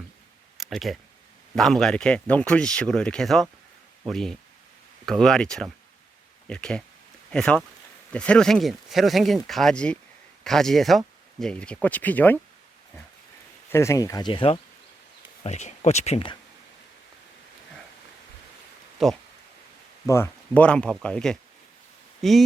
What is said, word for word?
이렇게 나무가 이렇게 넝쿨식으로 이렇게 해서 우리 그 의아리처럼 이렇게 해서 이제 새로 생긴 새로 생긴 가지 가지에서 이제 이렇게 꽃이 피죠. 새로 생긴 가지에서 이렇게 꽃이 핍니다. 또 뭐 뭘 한번 봐볼까요? 이렇게 이